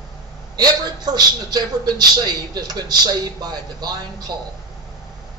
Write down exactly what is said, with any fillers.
Every person that's ever been saved has been saved by a divine call.